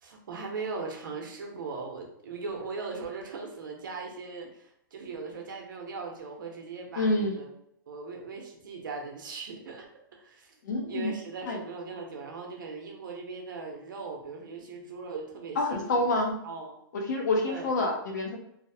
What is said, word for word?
我还没有尝试过，我有我有的时候就撑死了加一些，就是有的时候家里没有料酒，我会直接把那个嗯我威威士忌加进去，因为实嗯，在是没有料酒，然后就感觉英国这边的肉，比如说尤其是猪肉就特别它很腥，特别骚吗？骚。我听我听说对，了那边